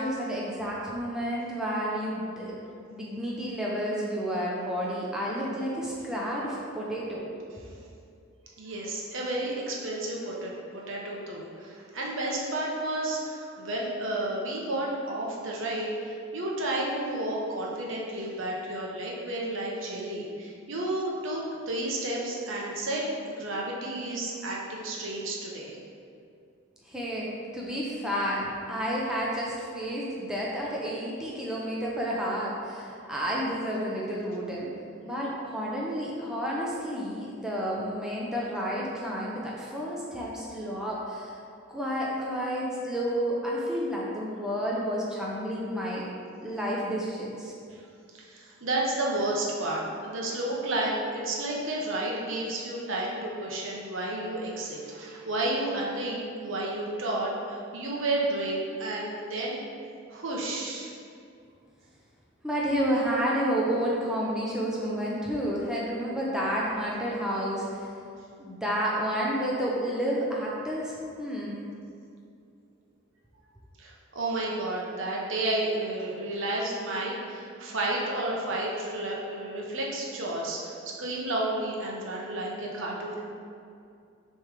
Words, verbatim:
At the exact moment where you dignity levels your body, I look like a scratch potato. Yes, a very expensive potato, potato too. And best part was when uh, we got off the ride, you tried to walk confidently, but your leg were like jelly. You took three steps and said, "Gravity is acting strange today." Hey, to be fair, I had just faced death at eighty kilometers per hour. I deserve a little wooden. But honestly, honestly, the main the ride climbed that first step slope, quite, quite slow. I feel like the world was jungling my life decisions. That's the worst part. The slow climb, it's like a ride gives you time to question why you exit, why you agreed, why you thought you were brave, and then whoosh. But you had your own comedy shows moment too. And remember that haunted house? That one with the live actors? Hmm. Oh my god, that day I uh, realized my fight or fight rela- reflex choice. Scream loudly and run like a cartoon.